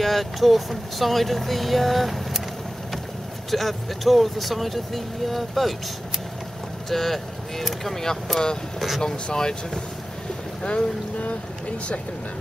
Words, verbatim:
Uh, tour from the side of the uh, to have a tour of the side of the uh, boat. And, uh, we're coming up uh, alongside um, uh, any second now.